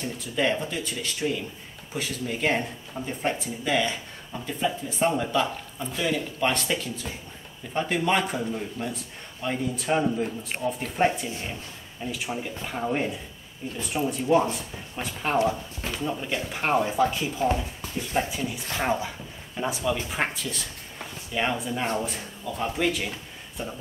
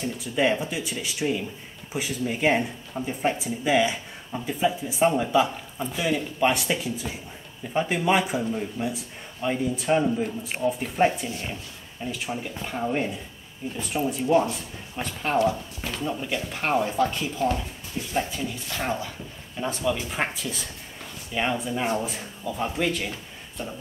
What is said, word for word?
it to there. If I do it to the extreme, it pushes me again. I'm deflecting it there. I'm deflecting it somewhere, but I'm doing it by sticking to him. If I do micro movements, that is the internal movements of deflecting him, and he's trying to get the power in, either as strong as he wants, much power, he's not going to get the power if I keep on deflecting his power. And that's why we practice the hours and hours of our bridging, so that